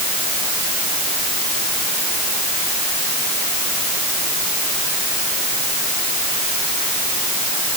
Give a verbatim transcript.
(no speech)